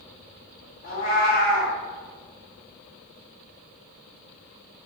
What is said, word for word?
(no speech)